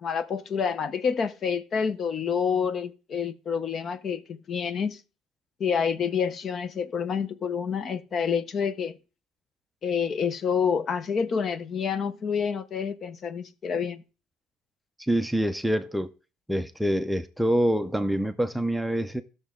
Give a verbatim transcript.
mala postura, además de que te afecta el dolor, el, el problema que, que tienes, si hay desviaciones, si hay problemas en tu columna, está el hecho de que eh, eso hace que tu energía no fluya y no te deje pensar ni siquiera bien. Sí, sí, es cierto. Este, esto también me pasa a mí a veces